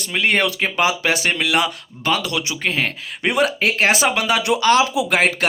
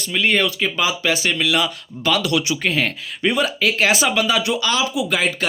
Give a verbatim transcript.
मिली है उसके बाद पैसे मिलना बंद हो चुके हैं। व्यूअर, एक ऐसा बंदा जो आपको गाइड कर